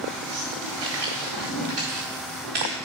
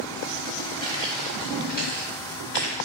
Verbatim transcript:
(no speech)